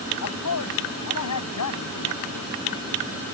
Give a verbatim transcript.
Of course, I don't have to